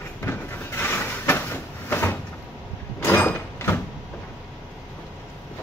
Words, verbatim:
(no speech)